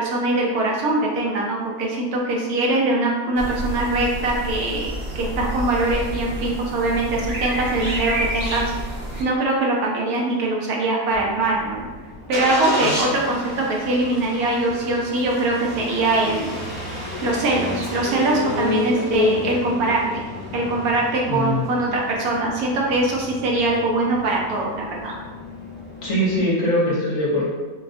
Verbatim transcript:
persona y del corazón que tenga, ¿no? Porque siento que si eres de una, una persona recta, que, que estás con valores bien fijos, obviamente si tengas el dinero que tengas, no creo que lo cambiarías ni que lo usarías para el mal, ¿no? Pero algo que, otro concepto que sí eliminaría yo sí o sí, yo creo que sería el, los celos. Los celos o también este, el compararte, el compararte con, con otras personas. Siento que eso sí sería algo bueno para todos, la verdad. Sí, sí, creo que estoy de acuerdo.